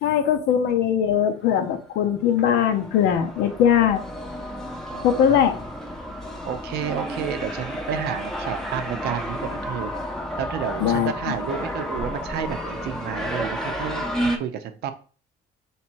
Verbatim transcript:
ใช่ก็ซื้อมาเยอะๆเผื่อแบบคนที่บ้านเผื่อญาติญาติครบแล้วแหละโอเคโอเคเดี๋ยวฉันไปหาแสงทางในการนี้ของเธอแล้วเธอเดี๋ยวได้ฉันจะถ่ายรูปให้เธอดูว่ามันใช่แบบนี้จริงไหมเลยแล้วเธอคุยกับฉันต่อ